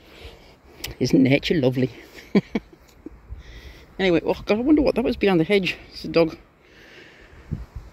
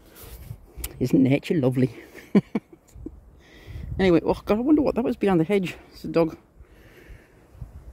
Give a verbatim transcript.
Isn't nature lovely? Anyway, oh God, I wonder what that was behind the hedge. It's a dog.